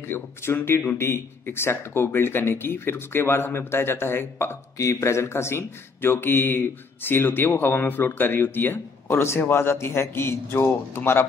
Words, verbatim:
Opportunity ढूंढी एक sect को बिल्ड करने की। फिर उसके बाद हमें बताया जाता है कि प्रेजेंट का सीन, जो कि सील होती है वो हवा में फ्लोट कर रही होती है और उससे आवाज आती है कि जो तुम्हारा